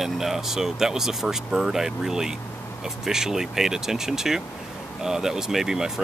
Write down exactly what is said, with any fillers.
And uh, so that was the first bird I had really officially paid attention to. Uh, that was maybe my first